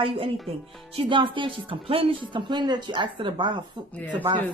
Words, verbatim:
buy you anything. She's downstairs. She's complaining. She's complaining that you asked her to buy her food. Yeah, to buy her